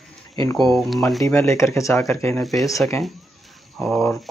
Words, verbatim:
इनको मंडी में लेकर के जा कर के इन्हें बेच सकें और